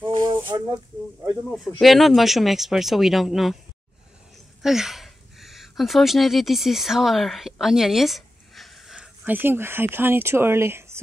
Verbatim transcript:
Oh, well, I'm not, I don't know for sure. We are not mushroom experts, so we don't know. Okay. Unfortunately, this is how our onion is. I think I planted it too early. So